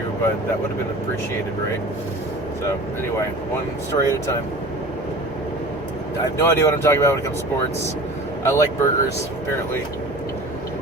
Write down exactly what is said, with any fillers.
but that would have been appreciated, right? So anyway, one story at a time. I have no idea what I'm talking about when it comes to sports. I like burgers, apparently.